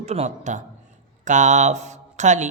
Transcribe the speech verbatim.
নত্তা, calf খালি